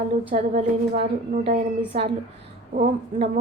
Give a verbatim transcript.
వాళ్ళు చదవలేని వారు నూట ఎనిమిది సార్లు ఓం నమో